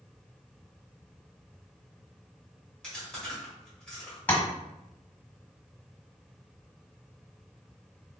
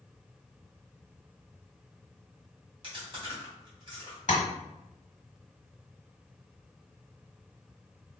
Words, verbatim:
(no speech)